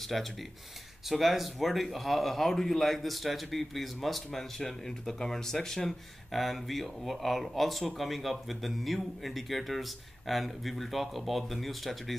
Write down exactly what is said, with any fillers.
strategy. So guys, what do you, how, how do you like this strategy? Please must mention into the comment section, and we are also coming up with the new indicators, and we will talk about the new strategies